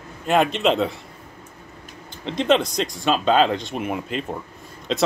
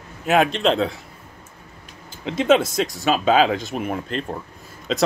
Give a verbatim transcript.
Yeah, I'd give that a, I'd give that a six. It's not bad. I just wouldn't want to pay for it.